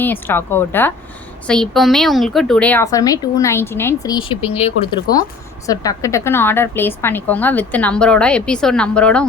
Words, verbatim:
Stock அவுட்டா. So இப்போவுமே உங்களுக்கு today ஆஃபருமே two ninety nine free ஷிப்பிங்லேயே கொடுத்துருக்கோம். ஸோ டக்கு டக்குன்னு ஆர்டர் ப்ளேஸ் பண்ணிக்கோங்க வித் நம்பரோட எபிசோட் நம்பரோட